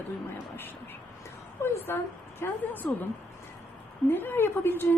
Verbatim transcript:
duymaya başlar. O yüzden kendiniz olun. Neler yapabileceğinizi